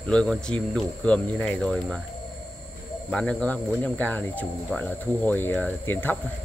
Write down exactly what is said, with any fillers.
Nuôi con chim đủ cườm như này rồi mà bán cho các bác bốn trăm k thì chủ gọi là thu hồi uh, tiền thóc.